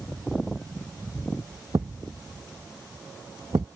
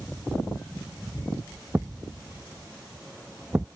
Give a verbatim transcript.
(no speech)